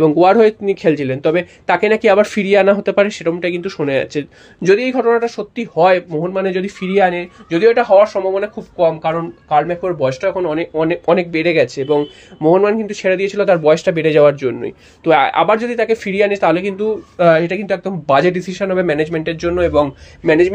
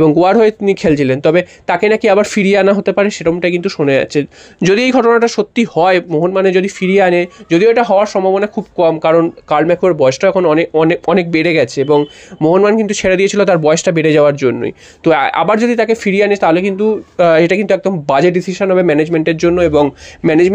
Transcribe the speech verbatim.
এবং গোয়ার হয়ে তিনি খেলছিলেন, তবে তাকে নাকি আবার ফিরিয়ে আনা হতে পারে সেরকমটা কিন্তু শোনা যাচ্ছে। যদি এই ঘটনাটা সত্যি হয়, মোহন মানে যদি ফিরিয়ে আনে, যদিও এটা হওয়ার সম্ভাবনা খুব কম, কারণ কার্ল ম্যাকওয়ের বয়সটা এখন অনেক অনেক অনেক বেড়ে গেছে এবং মোহনবাগান কিন্তু ছেড়ে দিয়েছিল তার বয়সটা বেড়ে যাওয়ার জন্যই। তো আবার যদি তাকে ফিরিয়ে আনে তাহলে কিন্তু এটা কিন্তু একদম বাজে ডিসিশন হবে ম্যানেজমেন্টের জন্য এবং ম্যানেজমেন্ট